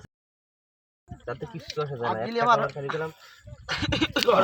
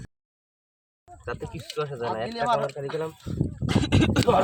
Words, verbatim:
তাতে কিছু আসা যায় না, একটা কালার খালি দিলাম।